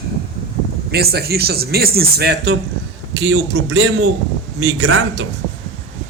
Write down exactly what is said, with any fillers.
Mestna hiša z mestnim svetom, ki je v problemu migrantov.